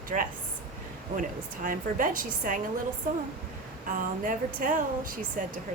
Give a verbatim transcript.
dress. When it was time for bed, she sang a little song. "I'll never tell," she said to herself.